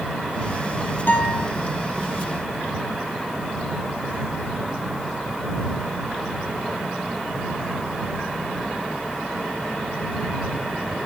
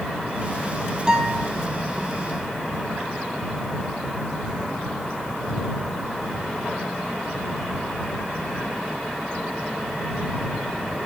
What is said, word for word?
(no speech)